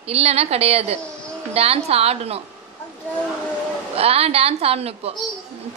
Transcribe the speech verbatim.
இல்லைன்னா கிடையாது. டான்ஸ் ஆடணும். ஆ டான்ஸ் ஆடணும் இப்போ.